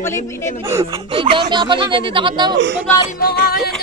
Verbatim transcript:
Ay, dami ako lang nandito ka daw. Kunwari mo ka kaya